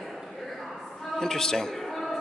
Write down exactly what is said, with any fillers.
Interesting.